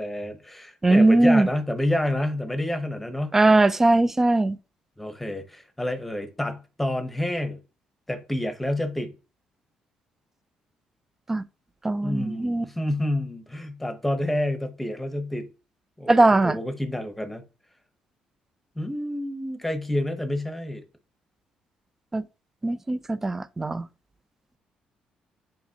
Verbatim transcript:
อืเนี่ยมันยากนะแต่มไม่ยากนะแต่ไม่ได้ยากขนาดนั้นเนาะอ่าใช่ใช่โอเคอะไรเอ่ยตัดตอนแห้งแต่เปียกแล้วจะติดตัดตออืนม แห้ง ตัดตอนแห้งแต่เปียกแล้วจะติดโอ้กระดาษของผมผมก็คิดหนักเหมือนกันนะอืมใกล้เคียงนะแต่ไม่ใช่กระไม่ใช่กระดาษเหรอ